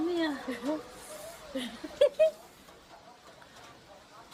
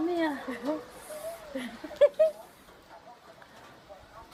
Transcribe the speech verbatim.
Mia.